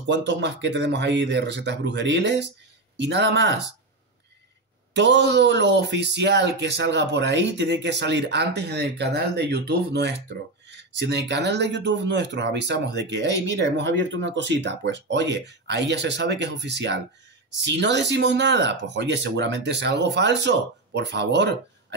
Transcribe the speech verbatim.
cuantos más que tenemos ahí de recetas brujeriles y nada más. Todo lo oficial que salga por ahí tiene que salir antes en el canal de YouTube nuestro. Si en el canal de YouTube nuestro avisamos de que, hey, mira, hemos abierto una cosita, pues, oye, ahí ya se sabe que es oficial. Si no decimos nada, pues, oye, seguramente sea algo falso. Por favor,